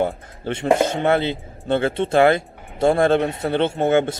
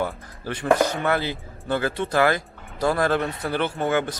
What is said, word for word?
Gdybyśmy trzymali nogę tutaj, to ona robiąc ten ruch mogłaby